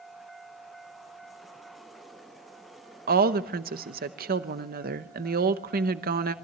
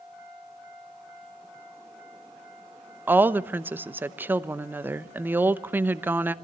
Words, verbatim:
All the princesses had killed one another, and the old queen had gone